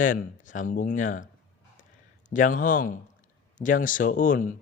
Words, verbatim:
Sambungnya. Jang Hong, Jang Soun,